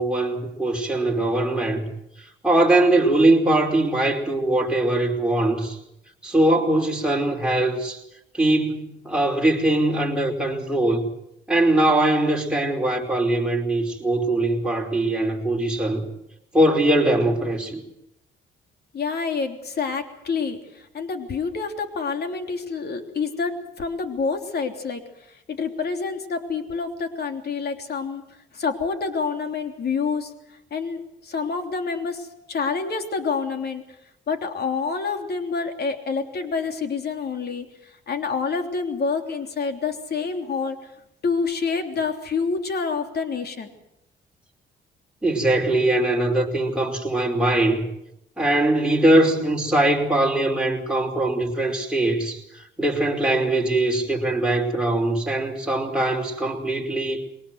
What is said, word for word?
one to question the government, or then the ruling party might do whatever it wants. So opposition helps keep everything under control. And now I understand why parliament needs both ruling party and opposition for real democracy. Yeah, exactly. And the beauty of the parliament is l- is that from the both sides, like it represents the people of the country. Like some support the government views, and some of the members challenges the government. But all of them were e- elected by the citizen only, and all of them work inside the same hall to shape the future of the nation. Exactly, and another thing comes to my mind. And leaders inside parliament come from different states, different languages, different backgrounds, and sometimes completely